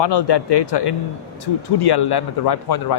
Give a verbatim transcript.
funnel that data into to the L L M at the right point, the right